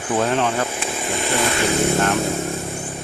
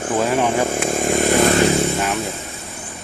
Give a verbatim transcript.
ตัวแน่นอนครับน้ำเลย